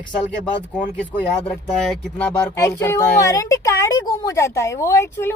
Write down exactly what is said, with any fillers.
एक साल के बाद कौन किसको याद रखता है, कितना बार कॉल करता है। वारंटी कार्ड ही गुम हो जाता है वो एक्चुअली